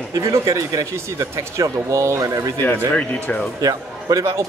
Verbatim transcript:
If you look at it, you can actually see the texture of the wall and everything. Yeah, it's very detailed. Yeah. But if I open